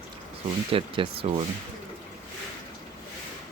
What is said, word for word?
ศูนย์เจ็ดเจ็ดศูนย์